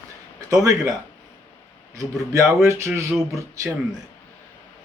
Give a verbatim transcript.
Kto wygra? Żubr biały czy żubr ciemny?